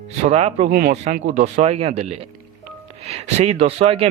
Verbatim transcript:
ସଦାପ୍ରଭୁ ମଶାଙ୍କୁ ଦଶ ଆଜ୍ଞା ଦେଲେ। ସେହି ଦଶ ଆଜ୍ଞା